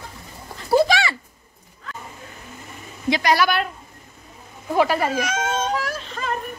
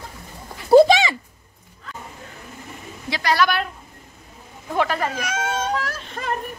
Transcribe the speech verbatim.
Coupon. ये पहला बार hotel जा रही है।